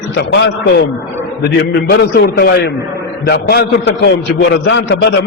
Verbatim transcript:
تفاس کوم د دې منبر څخه ورته وایم دا خاص ورته کوم چې ګور ځان ته بد